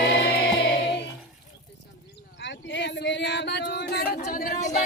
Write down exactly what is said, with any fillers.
સૂર્ય બાજુ ચંદ્ર